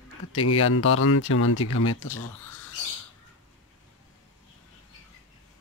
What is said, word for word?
Ketinggian toren cuma tiga meter.